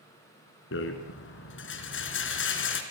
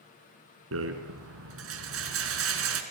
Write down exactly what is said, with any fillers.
Yay.